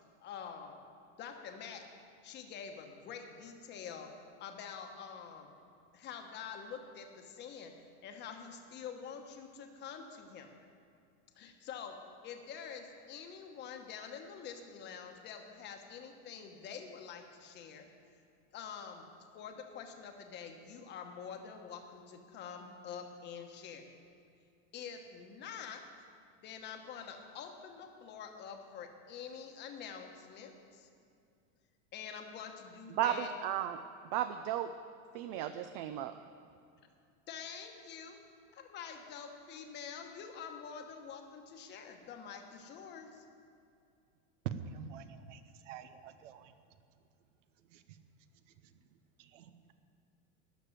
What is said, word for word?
uh, Doctor Mack, she gave a great detail about um, how God looked at the sin and how he still wants you to come to him. So if there is anyone down in the listening lounge that has anything they would like to share um, for the question of the day, you are more than welcome to come up and share. If not, then I'm going to open the floor up for any announcements. And I'm going to do Bobby, that. Um, Bobby Dope Female just came up. Thank you. All right, Dope Female, you are more than welcome to share. The mic is yours. Good morning, ladies. How you all doing?